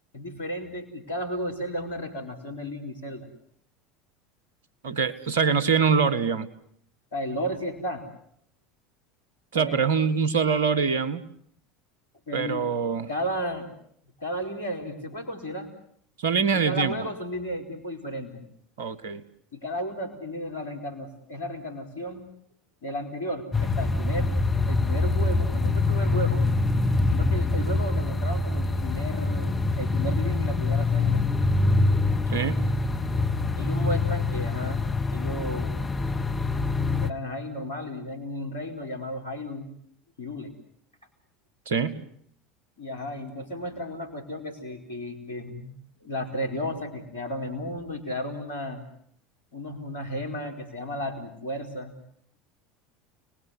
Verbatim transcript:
Es diferente y cada juego de Zelda es una reencarnación de Link y Zelda. Ok, o sea que no siguen un lore, digamos. O sea, el lore sí está. O sea, pero es un, un solo lore, digamos. Pero... Cada, cada línea se puede considerar. Son líneas de tiempo. Cada juego son líneas de tiempo diferentes. Ok. Y cada una tiene la reencarnación, es la reencarnación del anterior. O sea, el primer, el primer juego, el primer juego. Porque el, el juego me mostraba como el primer, el primer Link, la primera Zelda. Sí. Y muestran que ya ellos eran ahí normales, vivían en un reino llamado Hyrule. Hyrule. Sí. Y ajá, entonces muestran una cuestión que, se, que, que las tres diosas que crearon el mundo y crearon una, unos, una gema que se llama la Trifuerza.